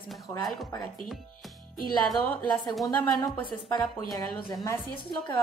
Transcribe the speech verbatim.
mejor algo para ti. Y la, do, la segunda mano pues es para apoyar a los demás, y eso es lo que va